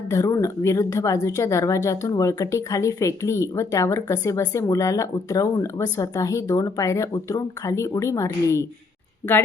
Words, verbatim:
धरून विरुद्ध बाजूच्या दरवाजातून वळकटी खाली फेकली व त्यावर कसेबसे मुलाला उतरवून व स्वतःही दोन पायऱ्या उतरून खाली उडी मारली.